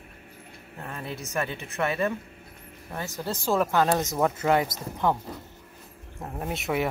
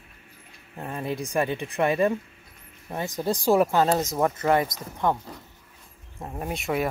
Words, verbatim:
and they decided to try them. Right, so this solar panel is what drives the pump. Now, let me show you